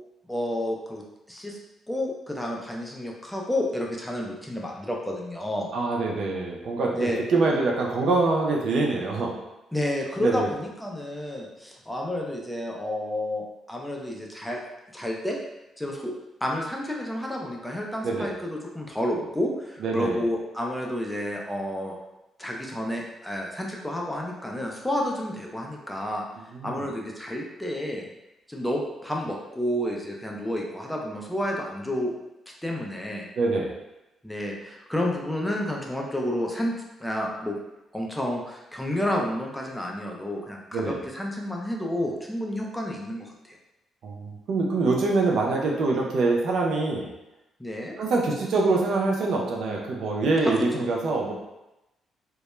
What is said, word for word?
뭐 그 씻고 그다음에 반신욕하고 이렇게 자는 루틴을 만들었거든요. 아 네네. 뭔가 좀 네. 듣기만 해도 약간 건강하게 들리네요. 네. 그러다 네네. 보니까는 아무래도 이제 어 아무래도 이제 잘 잘 때 좀 소 아무래도 산책을 좀 하다 보니까 혈당 네네. 스파이크도 쪼끔 덜 오고 네네. 그러고 아무래도 이제 어 자기 전에 아 산책도 하고 하니까는 소화도 좀 되고 하니까 아무래도 음. 이제 잘 때 좀 너무 밥 먹고 이제 그냥 누워 있고 하다 보면 소화에도 안 좋기 때문에 네네. 네 그런 부분은 그냥 종합적으로 산 그냥 뭐 엄청 격렬한 운동까지는 아니어도 그냥 가볍게 네네. 산책만 해도 충분히 효과는 있는 것 같아요. 어 근데 그럼 요즘에는 만약에 또 이렇게 사람이 네. 항상 규칙적으로 생활할 수는 없잖아요. 그 뭐 일, 그쵸, 그쵸. 일주일에 가서 뭐